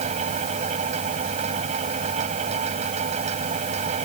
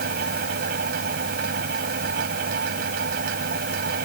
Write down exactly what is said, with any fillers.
(no speech)